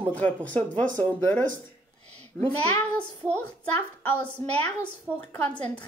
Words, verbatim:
null Komma drei Prozent Wasser und der Rest Luft. Meeresfruchtsaft aus Meeresfruchtkonzentrat.